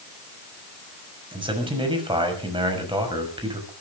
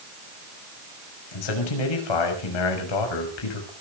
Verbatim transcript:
In seventeen eighty-five he married a daughter of Peter